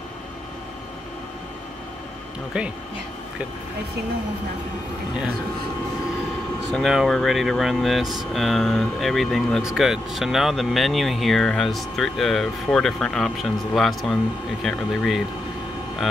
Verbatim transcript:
Okay. Yeah. Good. I feel no move now. Yeah. So now we're ready to run this. Uh, everything looks good. So now the menu here has three, uh, four different options. The last one you can't really read.